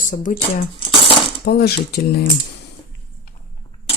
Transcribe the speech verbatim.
события положительные.